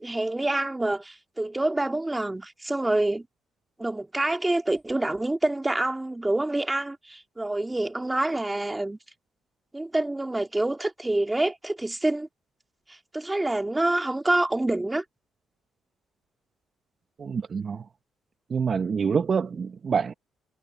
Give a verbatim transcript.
hẹn đi ăn mà từ chối ba bốn lần, xong rồi đùng một cái cái tự chủ động nhắn tin cho ông rủ ông đi ăn, rồi gì ông nói là nhắn tin nhưng mà kiểu thích thì rep, thích thì xin. Tôi thấy là nó không có ổn định á. Ổn định hả? Nhưng mà nhiều lúc á bạn